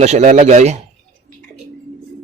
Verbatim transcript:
na siya ilalagay.